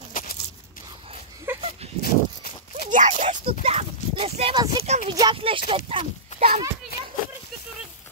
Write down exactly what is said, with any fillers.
Видях нещо там! Не се възикам, видях нещо е там! Там!